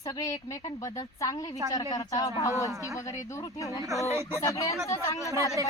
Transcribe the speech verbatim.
सगळे एकमेकांबद्दल चांगले विचार करता, भावंती वगैरे दूर ठेवून सगळ्यांचं चांगलं